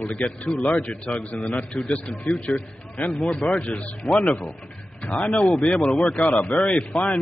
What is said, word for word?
to get two larger tugs in the not-too-distant future and more barges. Wonderful. I know we'll be able to work out a very fine